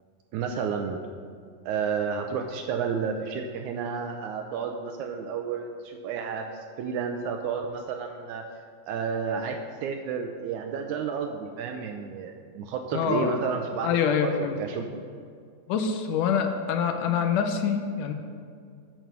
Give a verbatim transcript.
مثلا آه، هتروح تشتغل في شركة هنا، هتقعد مثلا الأول تشوف أي حاجة فريلانس، هتقعد مثلا آه، عايز تسافر يعني. ده ده اللي قصدي، فاهم يعني؟ مخطط لإيه اه، مثلا في بعد ما ايوه ايوه تتخرج فهمت. كشغل؟ بص، هو انا انا انا عن نفسي يعني